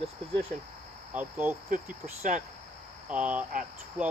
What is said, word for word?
this position, I'll go fifty percent uh, at twelve.